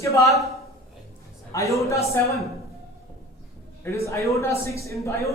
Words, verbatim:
इसके बाद iota seven, it is iota six into iota